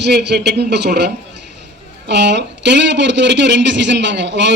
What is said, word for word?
Technique சொல்கிறேன். தொழிலை பொறுத்த வரைக்கும் ரெண்டு சீசன் தாங்க.